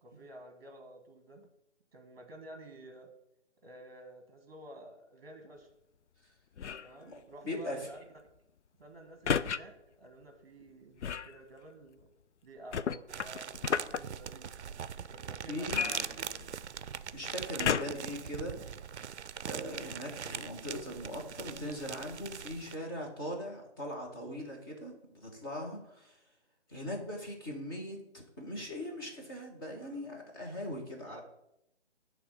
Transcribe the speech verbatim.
كافيه على الجبل على طول ده. كان مكان يعني آه، تحس ان هو غالي فشخ. تمام رحنا بيبقى بقى في سألنا سألنا الناس اللي هناك، قالوا لنا في كده الجبل ليه قعدة وبتاع كان في مكان بقى مش فاكر مكان ايه كده، آه، هناك في منطقة المقطم بتنزل عنده في شارع طالع طلعة طويلة كده بتطلعها هناك بقى في كمية، مش هي مش كافيهات بقى يعني قهاوي كده على